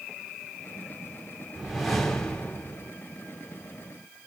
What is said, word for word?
(no speech)